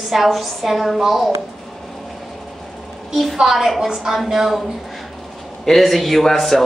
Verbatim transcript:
South Center Mall. He thought it was unknown. It is a U S